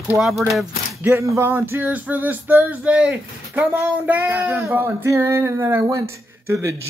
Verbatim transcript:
cooperative, getting volunteers for this Thursday. Come on down. Got done volunteering, and then I went to the gym.